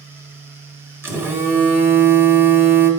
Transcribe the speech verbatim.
(no speech)